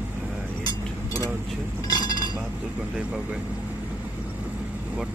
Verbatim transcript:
Hit পুরা হচ্ছে বাহাত্তর ঘন্টায় পাবে।